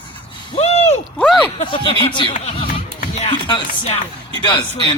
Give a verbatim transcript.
Woo! Woo! He needs you. Yeah. He does. Yeah. He does. And